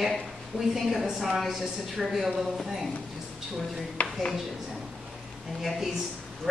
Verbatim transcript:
We think of a song as just a trivial little thing, just two or three pages, and, and yet these